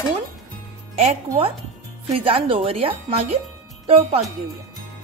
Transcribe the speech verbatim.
झाकून एक वर फ्रीजान दवरया, मागीर तळपाक घेवया।